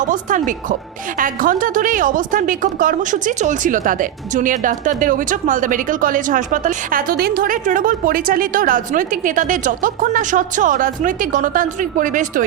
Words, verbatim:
অবস্থান বিক্ষোভ। এক ঘন্টা ধরে এই অবস্থান বিক্ষোভ কর্মসূচি চলছিল তাদের। জুনিয়র ডাক্তারদের অভিযোগ, মালদা মেডিকেল কলেজ হাসপাতাল এতদিন ধরে তৃণমূল পরিচালিত রাজনৈতিক নেতাদের যতক্ষণ না স্বচ্ছ অরাজনৈতিক গণতান্ত্রিক পরিবেশ তৈরি